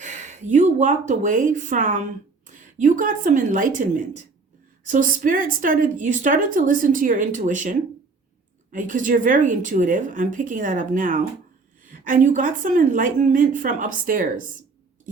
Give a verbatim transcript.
you walked away from, you got some enlightenment. So spirit started, you started to listen to your intuition, because you're very intuitive. I'm picking that up now. And you got some enlightenment from upstairs.